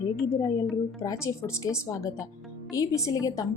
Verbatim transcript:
ಹೇಗಿದ್ದೀರಾ ಎಲ್ಲರೂ? ಪ್ರಾಚಿ ಫುಡ್ಸ್ಗೆ ಸ್ವಾಗತ. ಈ ಬಿಸಿಲಿಗೆ ತಂಪು